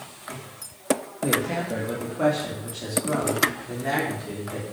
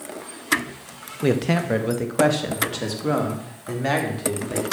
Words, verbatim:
We have tampered with a question which has grown in magnitude by